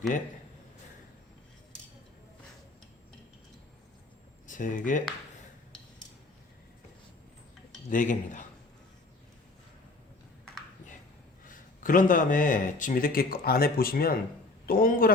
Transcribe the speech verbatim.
개, 세 개, 네 개입니다. 예. 그런 다음에 지금 이렇게 안에 보시면 동그랗게